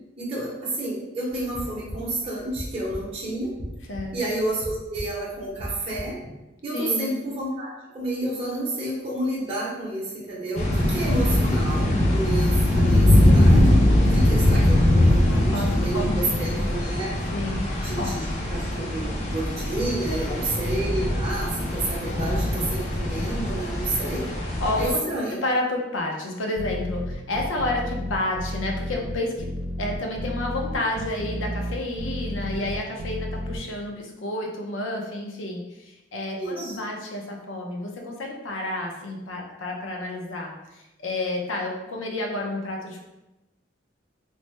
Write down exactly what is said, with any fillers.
Então, assim, eu tenho uma fome constante que eu não tinha, e Certo. aí eu associei ela com o café, e eu tô Sim. sempre com vontade de comer e eu só não sei como lidar com isso, entendeu? O que que é emocional por isso, na minha ansiedade? O que que é será que eu tô realmente comendo besteira, né, Sim. gordinha, eu não sei, ah, se essa é verdade, tô sempre comendo, né, não sei. Ó, É vamos estranho. separar por partes, por exemplo, essa hora que bate, né, porque eu penso que, eh, também tem uma vontade aí da cafeína, e aí a cafeína tá puxando o biscoito, o muffin, enfim. Eh, quando Isso. bate essa fome, você consegue parar, assim, pa parar pra analisar? Eh, "Tá, eu comeria agora um prato de"